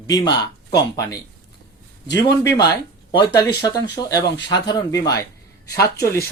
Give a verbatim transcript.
বীমা কোম্পানি। জীবন বীমায় পঁয়তাল্লিশ শতাংশ এবং সাধারণ বীমায় সাতচল্লিশ